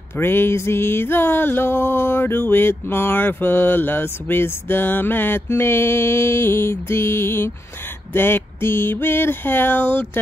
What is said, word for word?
Praise ye the Lord, who with marvelous wisdom hath made thee. Deck thee with health